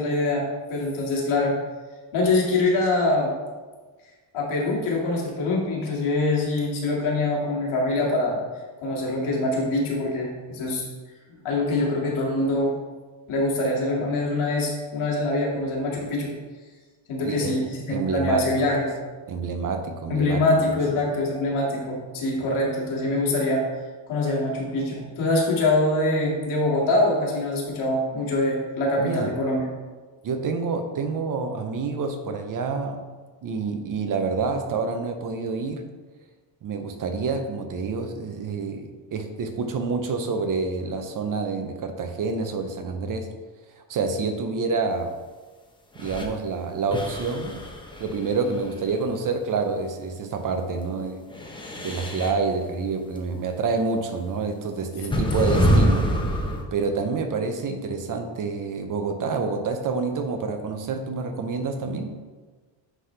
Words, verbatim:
la idea. Pero entonces, claro, no, yo sí quiero ir a, a Perú, quiero conocer Perú, inclusive sí, sí lo he planeado con mi familia para conocer lo que es Machu Picchu, porque eso es algo que yo creo que todo el mundo le gustaría hacer al menos una vez, una vez en la vida, conocer Machu Picchu. Siento que sí, sí tengo planeado ese Emblemático, viaje. emblemático, emblemático, Emblemático, sí. exacto, es emblemático. Sí, correcto. Entonces sí me gustaría conocer Machu Picchu. ¿Tú has escuchado de, de Bogotá o casi no has escuchado mucho de la capital de Mira, Colombia? yo tengo, tengo amigos por allá y, y la verdad hasta ahora no he podido ir. Me gustaría, como te digo, eh, es- escucho mucho sobre la zona de, de Cartagena, sobre San Andrés. O sea, si yo tuviera, digamos, la, la opción, lo primero que me gustaría conocer, claro, es, es esta parte, ¿no? De, de las playas, del Caribe, porque me, me atrae mucho, ¿no? Estos, de este tipo de destinos. Pero también me parece interesante Bogotá. Bogotá está bonito como para conocer. ¿Tú me recomiendas también?